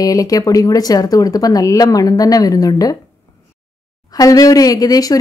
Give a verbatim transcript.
ഏലക്കാപ്പൊടിയും കൂടെ ചേർത്ത് കൊടുത്തപ്പോൾ നല്ല മണം തന്നെ വരുന്നുണ്ട്. ഹൽവ ഒരു ഏകദേശം